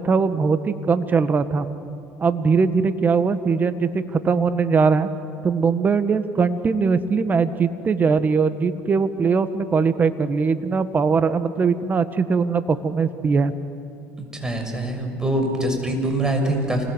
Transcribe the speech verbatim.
था वो बहुत ही कम चल रहा था। अब धीरे धीरे क्या हुआ, सीजन जैसे ख़त्म होने जा रहा है तो मुंबई इंडियंस कंटिन्यूसली मैच जीतते जा रही है और जीत के वो प्लेऑफ में क्वालिफाई कर लिए। इतना पावर, मतलब इतना अच्छे से उनका परफॉर्मेंस दिया है। अच्छा ऐसा है, वो जसप्रीत बुमराह आई थिंक काफी